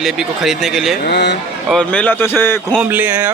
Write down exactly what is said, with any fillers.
जलेबी को खरीदने के लिए। और मेला तो से घूम लिए हैं।